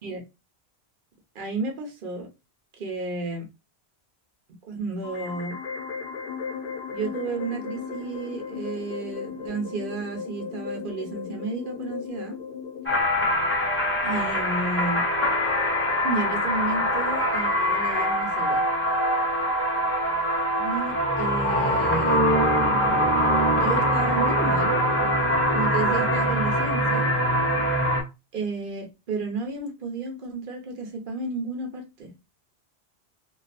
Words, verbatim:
Mira, ahí me pasó que cuando yo tuve una crisis eh, de ansiedad, así estaba con licencia médica por ansiedad, y, y en ese momento a mi mamá le dio una C B. Y eh, yo estaba muy mal, como te decía, estaba con licencia, eh, pero no habíamos podido encontrar clonazepam en ninguna parte.